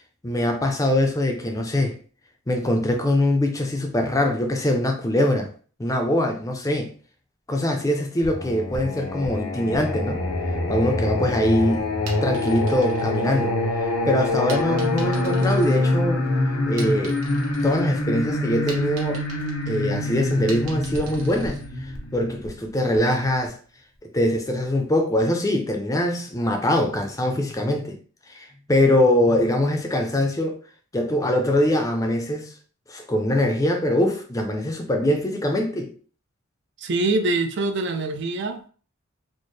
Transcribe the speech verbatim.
Me ha pasado eso de que, no sé, me encontré con un bicho así súper raro, yo qué sé, una culebra, una boa, no sé, cosas así de ese estilo que pueden ser como intimidantes, ¿no? A uno que va pues ahí tranquilito caminando. Pero hasta ahora no, no me he encontrado y de hecho eh, todas las experiencias que yo he tenido eh, así de senderismo han sido muy buenas, porque pues tú te relajas, te desestresas un poco, eso sí, terminas matado, cansado físicamente. Pero digamos ese cansancio, ya tú al otro día amaneces pues, con una energía, pero uff, ya amaneces súper bien físicamente. Sí, de hecho, de la energía.